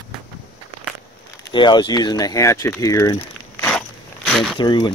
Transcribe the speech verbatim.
Yeah, I was using the hatchet here and went through and